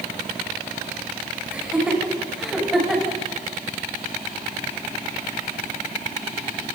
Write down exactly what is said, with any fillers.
(no speech)